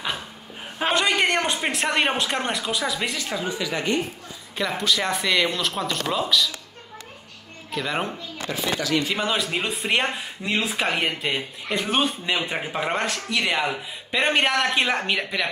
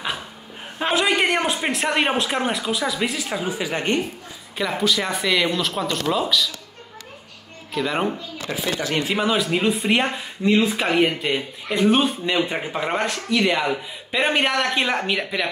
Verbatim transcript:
Pues hoy teníamos pensado ir a buscar unas cosas. ¿Veis estas luces de aquí? Que las puse hace unos cuantos vlogs. Quedaron perfectas. Y encima no es ni luz fría ni luz caliente. Es luz neutra, que para grabar es ideal. Pero mirad aquí la... Mira, espera,